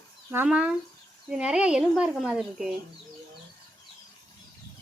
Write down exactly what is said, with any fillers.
மாமா இது நிறைய எலும்பா இருக்க மாதிரி இருக்கு.